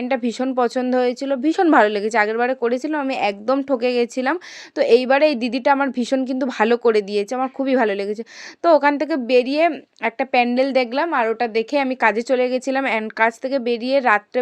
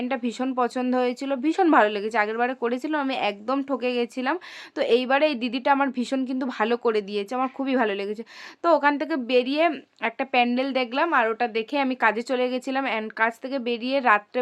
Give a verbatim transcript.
এটা ভীষণ পছন্দ হয়েছিল, ভীষণ ভালো লেগেছে। আগের বারে করেছিলাম আমি একদম ঠকে গেছিলাম, তো এইবারে এই দিদিটা আমার ভীষণ কিন্তু ভালো করে দিয়েছে, আমার খুবই ভালো লেগেছে। তো ওখান থেকে বেরিয়ে একটা প্যান্ডেল দেখলাম আর ওটা দেখে আমি কাজে চলে গেছিলাম। অ্যান্ড কাজ থেকে বেরিয়ে রাত্রে